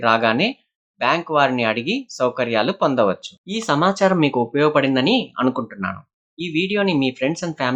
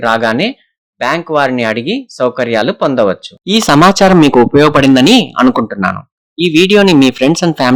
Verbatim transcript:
రాగానే బ్యాంక్ వారిని అడిగి సౌకర్యాలు పొందవచ్చు. ఈ సమాచారం మీకు ఉపయోగపడిందని అనుకుంటున్నాను. ఈ వీడియోని మీ ఫ్రెండ్స్ అండ్ ఫ్యామిలీ